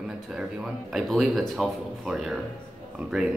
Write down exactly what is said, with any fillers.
To everyone. I believe it's helpful for your brain